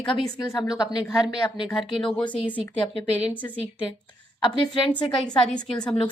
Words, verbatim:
कभी स्किल्स हम लोग अपने घर में अपने घर के लोगों से ही सीखते हैं, अपने पेरेंट्स से सीखते हैं, अपने फ्रेंड्स से कई सारी स्किल्स हम लोग